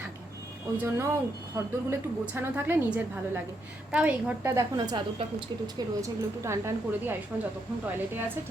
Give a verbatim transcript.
থাকে, ওই জন্য ঘরদোরগুলো একটু গোছানো থাকলে নিজের ভালো লাগে। তাও এই ঘরটা দেখো না, চাদরটা কুচকে টুচকে রয়েছে, এগুলো একটু টান টান করে দিই আয়ুষ্মান যতক্ষণ টয়লেটে আছে।